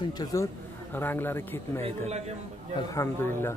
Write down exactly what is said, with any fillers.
Shuncha zo'r ranglari ketmaydi. Alhamdulillah.